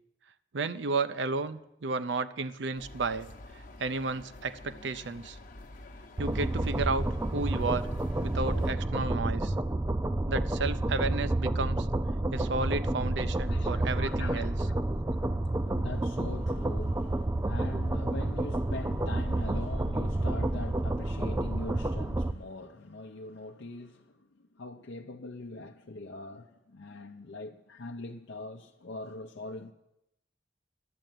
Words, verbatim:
When you are alone, you are not influenced by anyone's expectations. You get to figure out who you are without external noise. That self awareness becomes a solid foundation for everything else. That's so true. And uh, when you spend time alone, you start that appreciating your strengths more. You know, you notice how capable you actually are, and like handling tasks or solving